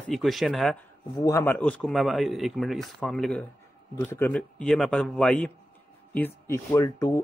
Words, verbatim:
equation है वो हमारे उसको मैं एक मिनट इस फॉर्मूले दूसरे क्रम में, ये मेरे पास y इज इक्वल टू